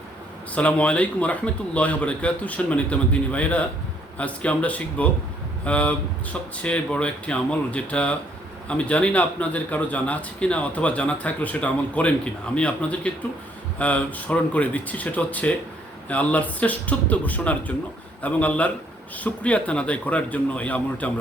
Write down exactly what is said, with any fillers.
আসসালামু আলাইকুম রহমতুল্লাহি ওয়া বারাকাতুহু। সম্মানিত দিনী ভাইরা, আজকে আমরা শিখব সবচেয়ে বড় একটি আমল, যেটা আমি জানি না আপনাদের কারো জানা আছে কিনা, অথবা জানা থাকলেও সেটা আমল করেন কিনা। আমি আপনাদেরকে একটু স্মরণ করে দিচ্ছি। সেটা হচ্ছে আল্লাহর শ্রেষ্ঠত্ব ঘোষণার জন্য এবং আল্লাহর শুকরিয়া তান আদায় করার জন্য এই আমলটা আমরা